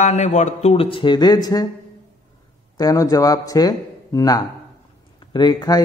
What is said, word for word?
અને વર્તુળ છેદે છે? તેનો જવાબ છે ના. રેખા